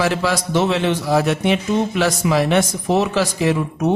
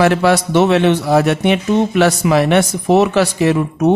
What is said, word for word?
हमारे पास दो वैल्यूज़ आ जाती हैं, टू प्लस माइनस फोर का स्क्वायर रूट टू